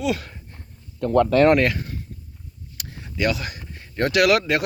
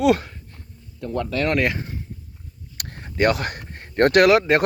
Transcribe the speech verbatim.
จังหวัดไหนเนาะเนี่ยเดี๋ยวเดี๋ยวเจอรถเดี๋ยว